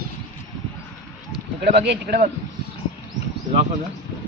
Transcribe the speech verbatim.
तिकडे बघ तिकडे बघ